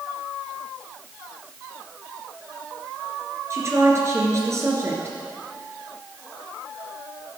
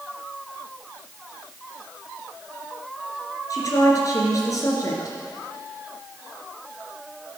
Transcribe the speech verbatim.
She tried to change the subject.